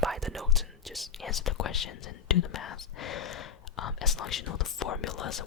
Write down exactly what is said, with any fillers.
by the notes and just answer the questions and do the math. Um, as long as you know the formulas and